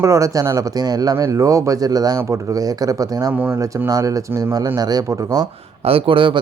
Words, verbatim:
நம்மளோட சேனலில் பார்த்திங்கன்னா எல்லாமே லோ பட்ஜெட்டில் தாங்க போட்டுருக்கோம். ஏக்கரை பார்த்திங்கன்னா மூணு லட்சம் நாலு லட்சம் இது மாதிரிலாம் நிறைய போட்டிருக்கோம். அது கூடவே